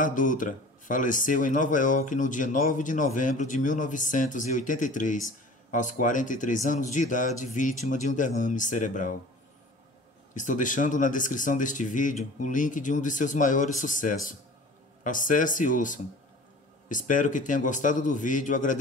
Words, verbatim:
Dutra faleceu em Nova York no dia nove de novembro de mil novecentos e oitenta e três, aos quarenta e três anos de idade, vítima de um derrame cerebral. Estou deixando na descrição deste vídeo o link de um de seus maiores sucessos. Acesse e ouçam. Espero que tenha gostado do vídeo. Agradeço